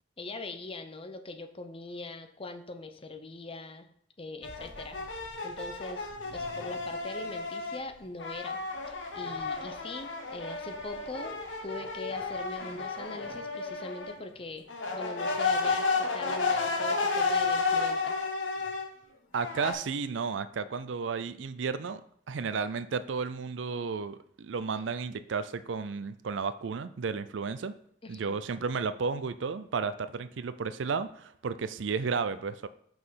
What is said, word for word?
Ella veía, ¿no? Lo que yo comía, cuánto me servía, eh, etcétera. Entonces, pues por la parte alimenticia no era. Y, y sí, eh, hace poco tuve que hacerme unos análisis precisamente porque, bueno, no sé allá qué tal anda todo ese tema de la influenza. Acá sí, no, acá cuando hay invierno, generalmente a todo el mundo lo mandan a inyectarse con, con la vacuna de la influenza. Yo siempre me la pongo y todo para estar tranquilo por ese lado, porque sí es grave, pues